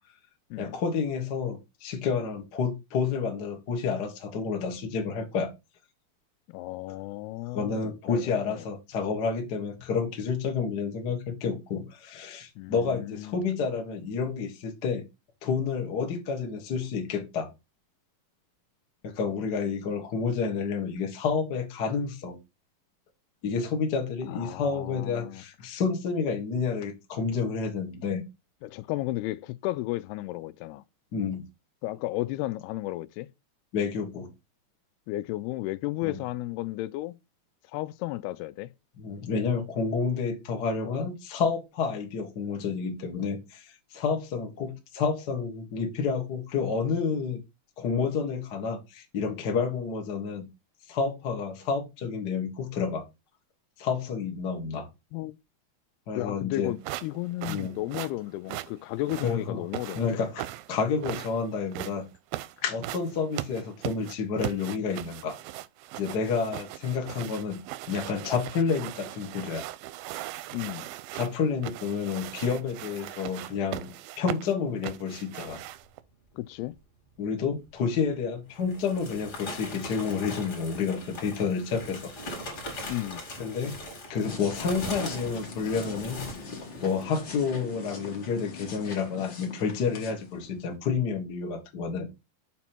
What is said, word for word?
그냥 음. 코딩해서 쉽게 말하면 봇, 봇을 만들어 봇이 알아서 자동으로 다 수집을 할 거야. 어. 그거는 봇이 네. 알아서 작업을 하기 때문에 그런 기술적인 문제는 생각할 게 없고, 음. 너가 이제 소비자라면 이런 게 있을 때 돈을 어디까지는 쓸 수 있겠다. 그러니까 우리가 이걸 공모전에 내려면 이게 사업의 가능성, 이게 소비자들이 아. 이 사업에 대한 씀씀이가 있느냐를 검증을 해야 되는데. 야, 잠깐만, 근데 그게 국가 그거에서 하는 거라고 했잖아. 음. 그 아까 어디서 하는 거라고 했지? 외교부. 외교부? 외교부에서 음. 하는 건데도 사업성을 따져야 돼? 음, 왜냐면 공공데이터 활용한 사업화 아이디어 공모전이기 때문에 사업성은 꼭 사업성이 필요하고, 그리고 어느 공모전을 가나 이런 개발 공모전은 사업화가 사업적인 내용이 꼭 들어가. 사업성이 있나 없나. 어. 그래서 야, 근데 이제 이거, 이거는 음. 너무 어려운데 뭔가 그 가격을 정하기가 너무 어려워. 그러니까 가격을 정한다기보다 어떤 서비스에서 돈을 지불할 용의가 있는가. 이제 내가 생각한 거는 약간 자플랜 같은 구조야. 음. 자플랜이 보면은 기업에 대해서 그냥 평점을 그냥 볼 수 있잖아. 그치. 우리도 도시에 대한 평점을 그냥 볼 수 있게 제공을 해주는 거야. 우리가 그 데이터를 취합해서. 음. 근데 그 뭐 상세한 내용을 보려면은 뭐 학교랑 연결된 계정이라거나 아니면 결제를 해야지 볼 수 있잖아. 프리미엄 리뷰 같은 거는.